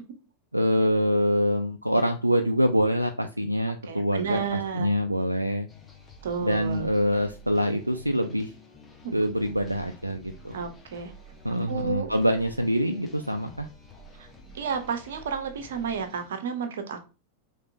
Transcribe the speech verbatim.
Mmm, ke orang tua juga bolehlah pastinya, ke Oke, keluarga bener. pastinya boleh. Dan, Betul. eee, setelah itu sih lebih ke Mhm. beribadah aja gitu. Oke, Heeh heeh. aku Kalau Mbaknya sendiri itu sama kah? Iya, pastinya kurang lebih sama ya, Kak, karena menurut ak